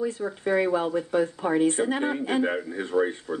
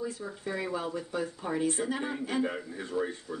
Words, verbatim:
always worked very well with both parties. Tim and then Kaine did and, that in his race for